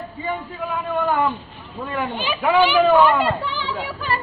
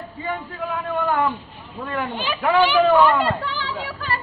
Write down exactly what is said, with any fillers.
TMC को लाने वाला हम, सुनी रहने में, जनाब देने वाला है।